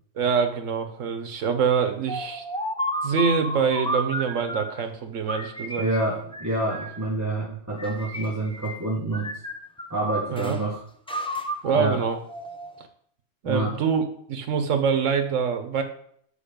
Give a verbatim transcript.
Ja, genau. Also ich, aber ich sehe bei Lamine Yamal da kein Problem, ehrlich gesagt. Ja, ja, ich meine, der hat einfach immer seinen Kopf unten und arbeitet Ja, einfach. ja, Ja, genau. Ähm, ja. Du, ich muss aber leider weiter.